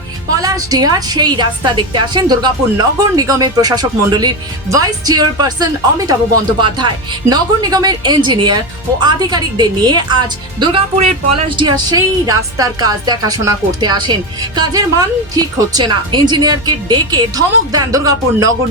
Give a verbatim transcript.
পলাশডিহার সেই রাস্তা দেখতে আসেন দুর্গাপুর নগর নিগমের প্রশাসক মন্ডলীর ভাইস চেয়ারপারসন অমিতাভ বন্দ্যোপাধ্যায়। নগর নিগমের ইঞ্জিনিয়ার ও আধিকারিকদের নিয়ে আজ দুর্গাপুরের পলাশডিহার সেই রাস্তার কাজ দেখাশোনা করতে আসেন। কাজের মান ঠিক হচ্ছে না, ইঞ্জিনিয়ারকে ডেকে ধমক দেন দুর্গাপুর নগর